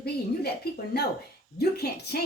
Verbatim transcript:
be, and you let people know you can't change.